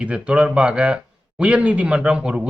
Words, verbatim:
இது தொடர்பாக உயர்நீதிமன்றம் ஒரு